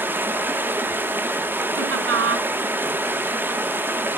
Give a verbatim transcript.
(no speech)